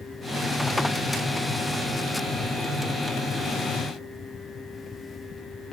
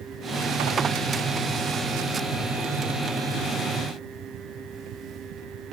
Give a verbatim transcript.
(no speech)